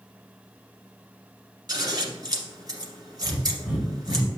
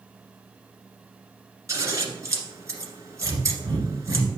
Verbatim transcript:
(no speech)